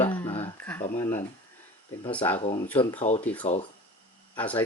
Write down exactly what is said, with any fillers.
นะประมาณนั้นเป็นภาษาของชนเผ่าที่เขาอาศัย